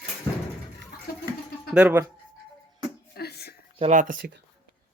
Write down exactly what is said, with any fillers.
बरोबर चला आता शिक.